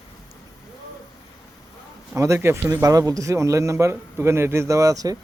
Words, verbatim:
আমাদের ক্যাপশনে বারবার বলতেছি অনলাইন নাম্বার, দোকানের অ্যাড্রেস দেওয়া আছে।